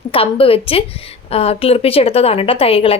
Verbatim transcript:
കമ്പ് വെച്ച് കിളിർപ്പിച്ചെടുത്തതാണ് കേട്ടോ തൈകളൊക്കെ.